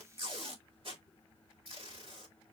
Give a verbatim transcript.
(no speech)